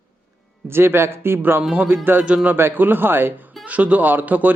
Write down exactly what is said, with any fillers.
যে ব্যক্তি ব্রহ্মবিদ্যার জন্য ব্যাকুল হয় শুধু অর্থ